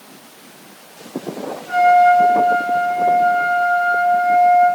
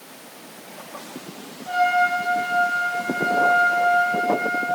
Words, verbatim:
(no speech)